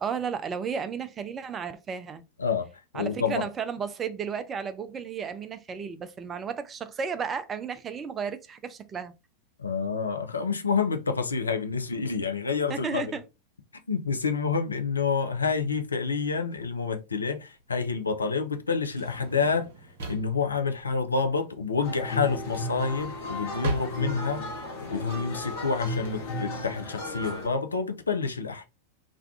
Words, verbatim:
اه لا لا، لو هي أمينة خليل أنا عارفاها. اه على فكرة أنا وطبعا. فعلا بصيت دلوقتي على جوجل، هي أمينة خليل، بس لمعلوماتك الشخصية بقى أمينة خليل ما غيرتش حاجة في شكلها. اه خ- مش مهم التفاصيل هاي بالنسبة إلي، يعني غيرت الطابع. بس المهم انه هاي هي فعليا الممثلة، هاي هي البطلة، وبتبلش الاحداث انه هو عامل حاله ضابط وبوقع حاله في مصايب وبده يهرب منها، وبدهم يمسكوه عشان تحت شخصية ضابط، وبتبلش الاحداث.